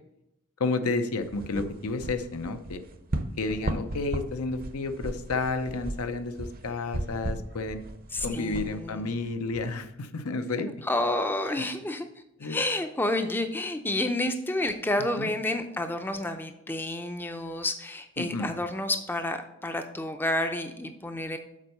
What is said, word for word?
Como te decía, como que el objetivo es ese, ¿no? Que que digan: "Okey, está haciendo frío, pero salgan, salgan de sus casas, pueden convivir en Sí. familia", ¿sí? Ay. Oye, y en este mercado Ujú. venden adornos navideños, eh, Ujú. adornos para para tu hogar y y poner